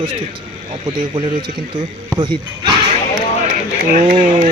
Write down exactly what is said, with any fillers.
প্রস্তুত, অপরদিকে গোলে রয়েছে কিন্তু রোহিত। ও